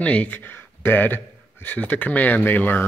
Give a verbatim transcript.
technique, bed. This is the command they learned.